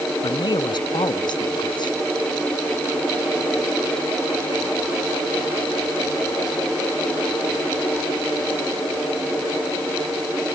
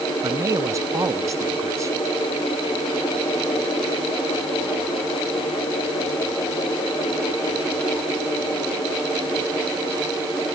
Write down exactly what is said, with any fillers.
But Maya was always the aggressor.